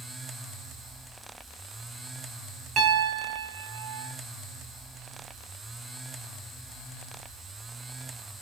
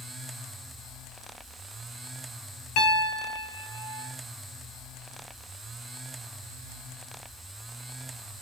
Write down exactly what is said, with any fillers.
(no speech)